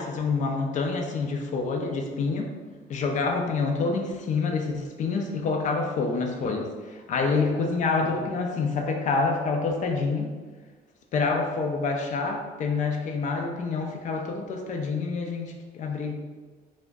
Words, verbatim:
Fazer uma montanha assim de folha, de espinho, jogava o pinhão todo em cima desses espinhos e colocava fogo nas folhas. Aí ele cozinhava todo o pinhão assim, sapecava, ficava tostadinho, esperava o fogo baixar, terminar de queimar e o pinhão ficava todo tostadinho e a gente abria